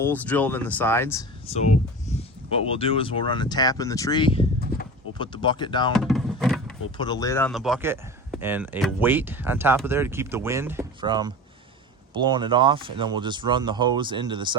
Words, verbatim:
holes drilled in the sides. So what we'll do is we'll run a tap in the tree, we'll put the bucket down, we'll put a lid on the bucket and a weight on top of there to keep the wind from blowing it off, and then we'll just run the hose into the side.